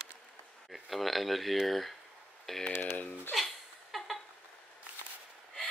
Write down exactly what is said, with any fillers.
I'm gonna end it here, and